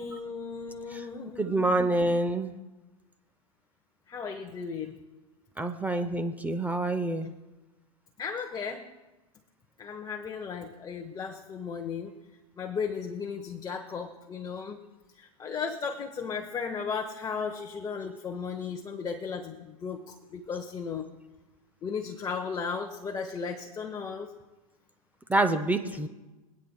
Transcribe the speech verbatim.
Good morning. How are you doing? I'm fine, thank you. How are you? I'm okay. I'm having like a blissful morning. My brain is beginning to jack up, you know. I was just talking to my friend about how she should go and look for money. It's not be that tell her to be broke because, you know, we need to travel out, whether she likes it or not. That's a bit.